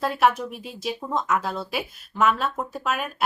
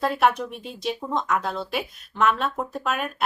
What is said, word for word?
ফৌজদারি কার্যবিধি যে কোনো আদালতে মামলা করতে পারেন।